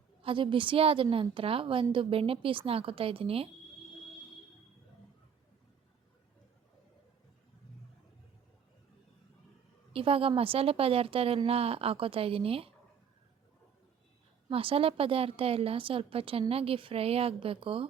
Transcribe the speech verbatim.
ಅದು ಬಿಸಿ ಆದ ನಂತರ ಒಂದು ಬೆಣ್ಣೆ ಪೀಸ್ನ ಹಾಕೋತಾ ಇದ್ದೀನಿ. ಇವಾಗ ಮಸಾಲೆ ಪದಾರ್ಥಗಳನ್ನ ಹಾಕೋತಾ ಇದ್ದೀನಿ. ಮಸಾಲೆ ಪದಾರ್ಥ ಎಲ್ಲ ಸ್ವಲ್ಪ ಚೆನ್ನಾಗಿ ಫ್ರೈ ಆಗಬೇಕು.